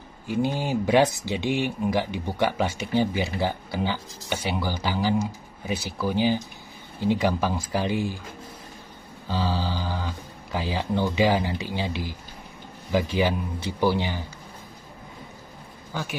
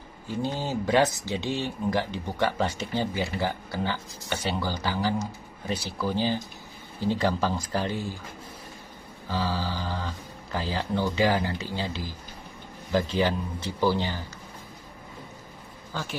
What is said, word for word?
Ini brush, jadi nggak dibuka plastiknya biar nggak kena kesenggol tangan. Risikonya ini gampang sekali uh, kayak noda nantinya di bagian jiponya. Oke.